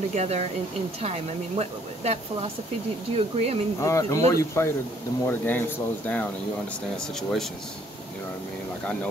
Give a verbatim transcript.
together in, in time. I mean, what, what that philosophy, do, do you agree? I mean, the, uh, the, the more you play, the, the more the game slows down and you understand situations. You know what I mean? Like, I know